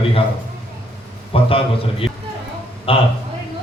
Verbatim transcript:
அதிகாரம் பத்தாவது வசனம்